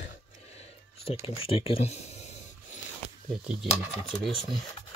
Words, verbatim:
с таким штекером. пять и девять интересный.